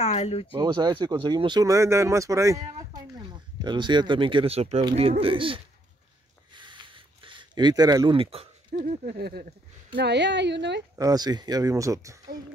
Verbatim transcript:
Ah, Luchi. Vamos a ver si conseguimos una, nada más por ahí. La Lucía también quiere soplar un diente, dice. Y ahorita era el único. No, ya hay uno, ¿eh? Ah, sí, ya vimos otro.